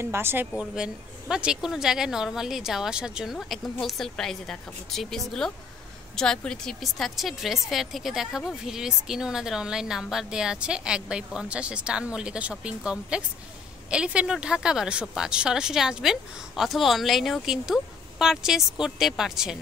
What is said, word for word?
বাসায় পরবেন বা যে কোনো জায়গায় নরমালি যাওয়া আসার জন্য একদম হোলসেল প্রাইসে দেখাবো থ্রি পিসগুলো। জয়পুরি থ্রি পিস থাকছে, ড্রেস ফেয়ার থেকে দেখাবো। ভিডিওর স্ক্রিনে ওনাদের অনলাইন নাম্বার দেওয়া আছে। এক বাই পঞ্চাশ স্টান Mallika shopping complex, elephant road, Dhaka বারোশো পাঁচ। সরাসরি আসবেন অথবা অনলাইনেও কিন্তু পারচেস করতে পারছেন।